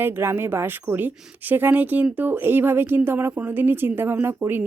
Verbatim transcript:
গ্রামে বাস করি, সেখানে কিন্তু এইভাবে কিন্তু আমরা কোনোদিনই চিন্তাভাবনা করিনি